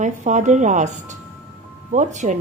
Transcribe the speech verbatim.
My father asked, "What's your name?"